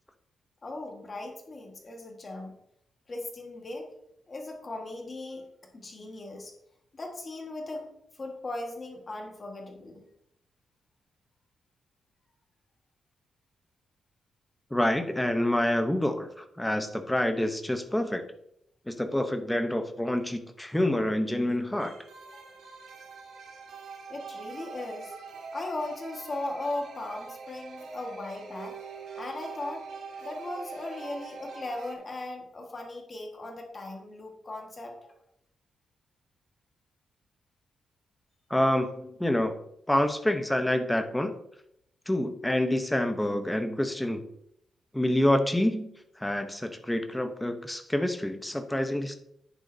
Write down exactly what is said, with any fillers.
Oh, Bridesmaids is a gem. Kristen Wiig is a comedic genius. That scene with the food poisoning unforgettable. Right, and Maya Rudolph as the bride is just perfect. It's the perfect blend of raunchy humor and genuine heart. It really is. I also saw a Palm Springs a while back, and I thought that was a really a clever and a funny take on the time loop concept. Um, you know, Palm Springs, I like that one too. Andy Samberg and Kristen Milioti had such great chem- uh, chemistry. It's surprisingly